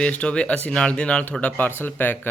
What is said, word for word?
waste ਹੋਵੇ, ਅਸੀਂ ਨਾਲ ਦੀ ਨਾਲ ਤੁਹਾਡਾ ਪਾਰਸਲ ਪੈਕ ਕਰ